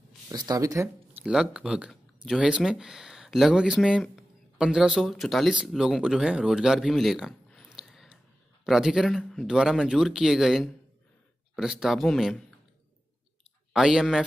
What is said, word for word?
प्रस्तावित है लगभग जो है इसमें लगभग इसमें पंद्रह सौ चौतालीस लोगों को जो है रोजगार भी मिलेगा। प्राधिकरण द्वारा मंजूर किए गए प्रस्तावों में आई एम एफ